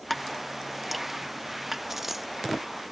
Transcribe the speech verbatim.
(no speech)